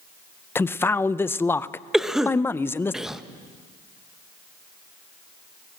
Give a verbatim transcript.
Confound this lock. My money's in this...